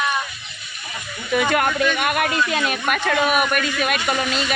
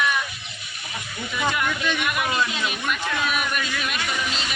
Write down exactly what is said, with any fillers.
તો જો આપણે આ ગાડી છે ને એક પાછળ પડી છે વ્હાઈટ કલરની